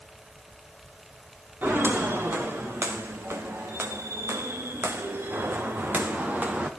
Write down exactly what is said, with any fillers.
(no speech)